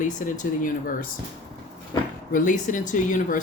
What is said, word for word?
Release it into the universe. Release it into the universe.